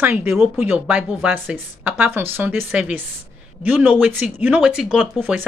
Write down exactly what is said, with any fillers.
time you dey open your Bible verses apart from Sunday service, you know wetin you know wetin God put for inside